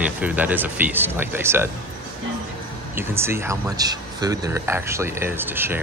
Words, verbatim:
food that is a feast, like they said. You can see how much food there actually is to share.